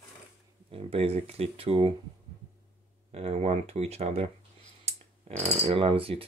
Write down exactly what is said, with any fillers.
uh, basically two uh, one to each other. Uh, it allows you to